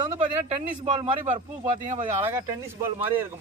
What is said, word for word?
வந்து பாத்தீங்கன்னா tennis ball மாதிரி பாரு பூ பாத்தீங்கன்னா அழகா டென்னிஸ் பால் மாதிரியே இருக்கும்.